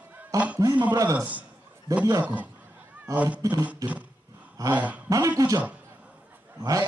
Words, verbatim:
Ah, mimi my brothers. Baby yako. Ah, haya. Mami kuja. Haya.